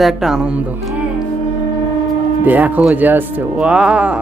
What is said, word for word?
একটা আনন্দ দেখো just wow.